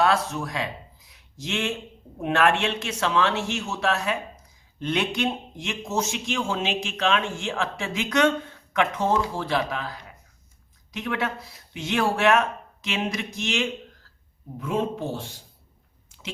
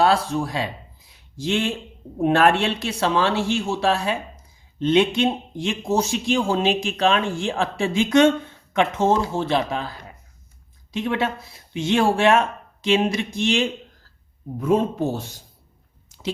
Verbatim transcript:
विकास जो है ये नारियल के समान ही होता है, लेकिन ये कोशिकीय होने के कारण ये अत्यधिक कठोर हो जाता है। ठीक है बेटा, तो ये हो गया केंद्रकीय भ्रूणपोष।